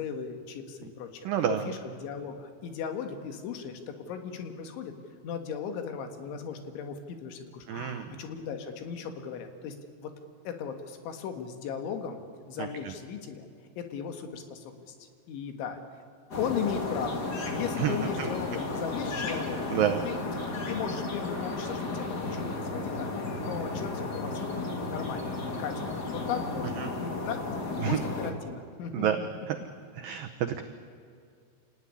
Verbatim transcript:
взрывы, чипсы и прочее. Ну Но да. фишка в диалогах. И диалоги ты слушаешь, так вроде ничего не происходит, но от диалога оторваться невозможно. Ты прямо впитываешься, такой, mm. и что будет дальше, о чем еще поговорят. То есть вот эта вот способность диалогом завлечь okay. зрителя, это его суперспособность. И да, он имеет право. Если ты умеешь диалогом завлечь человека, да. ты, ты можешь примерно научиться, что тебе ничего не происходит. Но что тебе происходит? Нормально. Катя, вот так можно. Так? После карантина. Да. Это